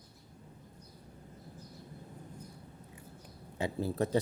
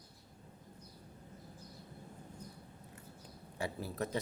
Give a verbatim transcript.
แอดมินก็จะ